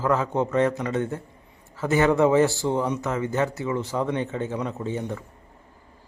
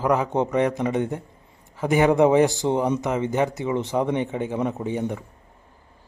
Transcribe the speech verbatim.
ಹೊರಹಾಕುವ ಪ್ರಯತ್ನ ನಡೆದಿದೆ. ಹದಿಹರೆಯದ ವಯಸ್ಸು ಅಂತಹ ವಿದ್ಯಾರ್ಥಿಗಳು ಸಾಧನೆ ಕಡೆ ಗಮನ ಕೊಡಿ ಎಂದರು.